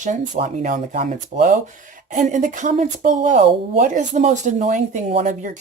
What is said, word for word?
Let me know in the comments below. And in the comments below, what is the most annoying thing one of your